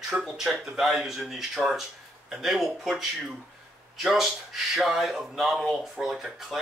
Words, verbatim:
triple check the values in these charts, and they will put you just shy of nominal for like a class